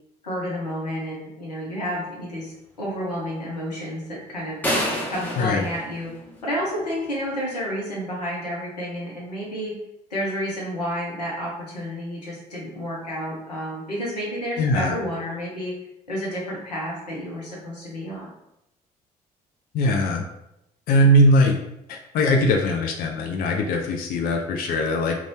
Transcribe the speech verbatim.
spur of the moment and, you know, you have these overwhelming emotions that kind of come flooding Right. at you. But I also think, you know, there's a reason behind everything and, and maybe there's a reason why that opportunity just didn't work out. Um, because maybe there's a better Yeah. one or maybe there's a different path that you were supposed to be on. Yeah. And I mean, like like, I could definitely understand that, you know, I could definitely see that for sure, that, like